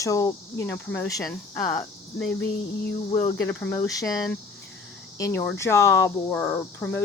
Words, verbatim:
you know, promotion. Uh, maybe you will get a promotion in your job or promotion